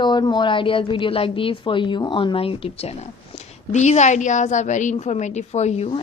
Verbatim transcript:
or more ideas video like these for you on my YouTube channel. These ideas are very informative for you.